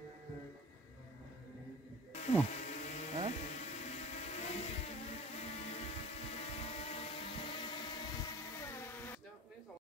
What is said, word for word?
Oh. Hah?